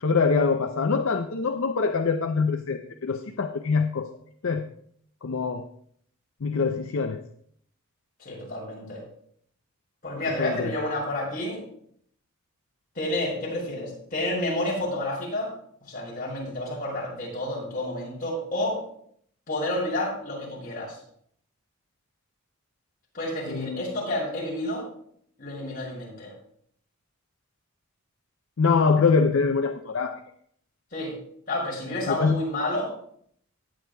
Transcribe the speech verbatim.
yo creo que habría algo pasado. No, tanto, no, no para cambiar tanto el presente, pero sí estas pequeñas cosas, ¿viste? Como microdecisiones. Sí, totalmente. Pues mira, te voy a hacer yo una por aquí. Tener, ¿qué prefieres? ¿Tener memoria fotográfica? O sea, literalmente te vas a acordar de todo en todo momento. ¿O poder olvidar lo que tú quieras? Puedes decidir, esto que he vivido, lo elimino de mi mente. No, creo que tener memoria fotográfica. Sí, claro, que si vives algo muy malo,